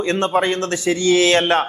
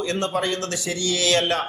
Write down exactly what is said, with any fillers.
എന്ന് പറയുന്നത് ശരിയേ അല്ല.